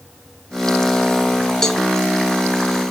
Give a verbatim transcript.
(no speech)